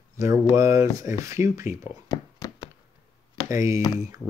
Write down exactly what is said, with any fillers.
there was a few people, a